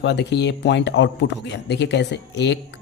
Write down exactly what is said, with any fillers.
तो देखिए ये पॉइंट आउटपुट हो गया। देखिए कैसे, एक